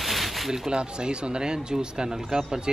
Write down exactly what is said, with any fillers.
बिल्कुल आप सही सुन रहे हैं, जूस का नलका परचेज